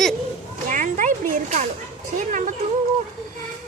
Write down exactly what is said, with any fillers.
ஏன் தான் இப்படி இருக்காளோ. சரி நம்ம தூங்குவோம்.